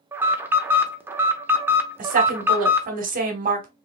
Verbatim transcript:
A second bullet from the same Mark